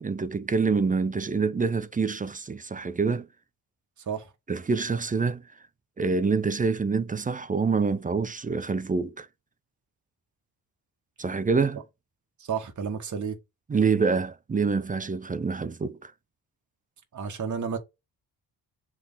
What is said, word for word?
انت بتتكلم انه انت ش... ده, ده تفكير شخصي صح كده؟ صح. تفكير شخصي ده آه، اللي انت شايف ان انت صح وهما ما ينفعوش يخالفوك، صح كده؟ صح صح، كلامك سليم. ليه بقى؟ ليه ما ينفعش يخل- يخالفوك؟ عشان انا ما